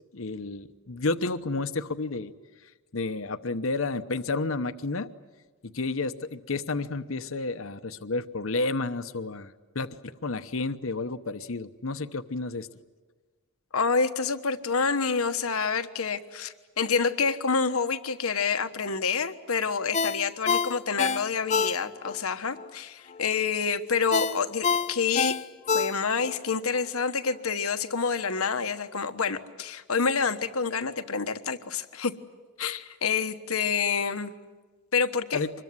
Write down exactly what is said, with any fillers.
El, yo tengo como este hobby de, de aprender a pensar una máquina y que ella que esta misma empiece a resolver problemas o a platicar con la gente o algo parecido. No sé qué opinas de esto. Ay, está súper tuani, o sea, a ver que entiendo que es como un hobby que quiere aprender, pero estaría tuani como tenerlo de habilidad, o sea, ajá. Eh, pero o, di- qué fue más, qué interesante que te dio así como de la nada, ya sabes, como, bueno, hoy me levanté con ganas de aprender tal cosa. Este, pero ¿por qué?